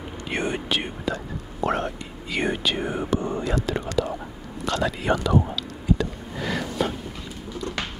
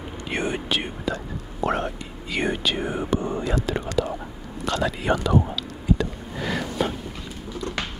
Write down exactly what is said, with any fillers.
YouTube だ。これは YouTube やってる方はかなり読んだ方がいいと思う。